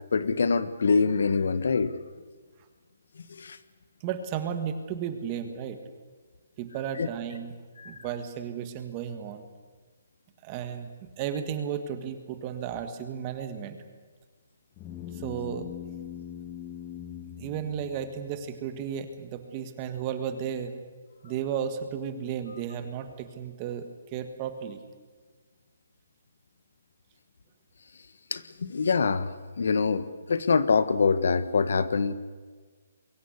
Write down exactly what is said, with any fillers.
But we cannot blame anyone, right? But someone need to be blamed, right? People are Yeah. dying while celebration going on, and everything was totally put on the R C B management. So even like I think the security, the policemen who all were there, they were also to be blamed. They have not taken the care properly. Yeah, you know, let's not talk about that. What happened